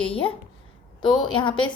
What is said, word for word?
यही है। तो यहाँ पे